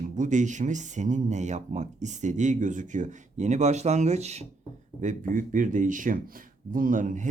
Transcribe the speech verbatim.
Bu değişimi seninle yapmak istediği gözüküyor. Yeni başlangıç ve büyük bir değişim. Bunların